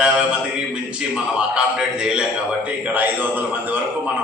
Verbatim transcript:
యాభై మందికి మించి మనం అకామిడేట్ చేయలేం కాబట్టి ఇక్కడ ఐదు వందల మంది వరకు మనం